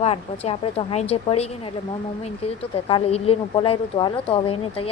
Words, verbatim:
વાર પછી આપણે તો હાંજે પડી ગઈ ને એટલે મારી મમ્મીને કીધું હતું કે કાલે ઇડલીનું પલાળ્યું તો હાલો તો હવે એને તૈયાર